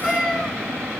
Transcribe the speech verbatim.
(no speech)